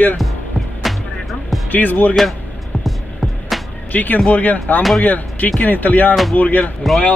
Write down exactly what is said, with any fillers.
cheeseburger, chicken burger, hamburger, chicken italiano burger, royal